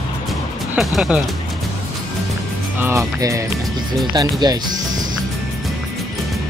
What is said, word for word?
Oke, Masjid Sultan nih guys.